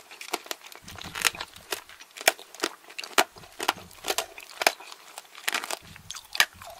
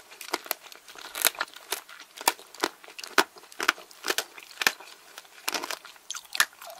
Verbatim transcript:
(no speech)